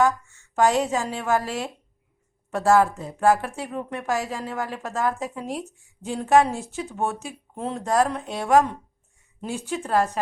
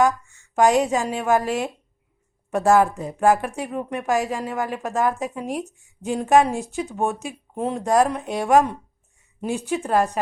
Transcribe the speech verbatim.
पाए जाने वाले पदार्थ है। प्राकृतिक रूप में पाए जाने वाले पदार्थ है खनिज, जिनका निश्चित भौतिक गुण धर्म एवं निश्चित रासायनिक